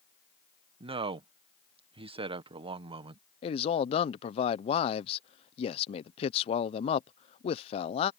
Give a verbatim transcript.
No, he said after a long moment. It is all done to provide wives. Yes, may the pit swallow them up, with foul